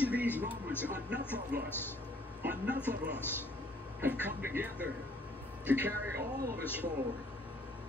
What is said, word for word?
these moments, enough of us, enough of us have come together to carry all of us forward.